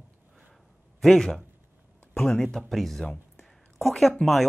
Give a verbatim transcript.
Veja, planeta prisão. Qual que é a maior